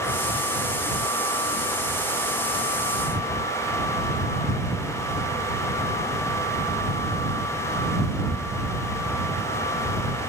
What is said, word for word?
(no speech)